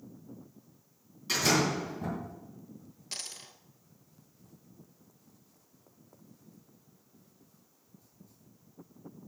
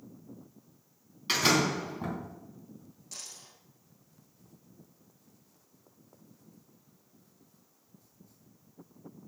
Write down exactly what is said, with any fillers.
(no speech)